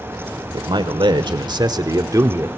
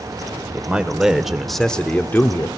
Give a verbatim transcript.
It might allege a necessity of doing it